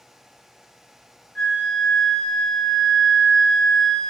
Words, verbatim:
(no speech)